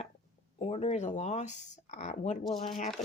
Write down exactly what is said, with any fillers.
order is a loss. Uh, what will happen?